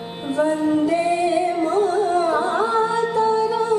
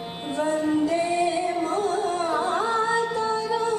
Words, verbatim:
वंदे